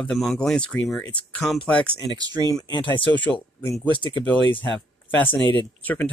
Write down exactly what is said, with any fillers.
of the Mongolian screamer, its complex and extreme antisocial linguistic abilities have fascinated Serpentine